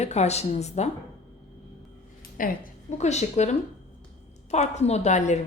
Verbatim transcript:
karşınızda. Evet, bu kaşıklarım farklı modelleri